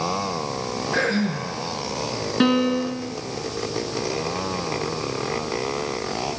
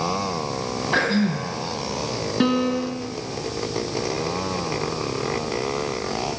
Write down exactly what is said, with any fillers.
(no speech)